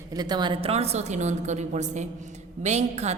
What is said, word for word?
એટલે તમારે ત્રણસોથી નોંધ કરવી પડશે. બેંક ખાતું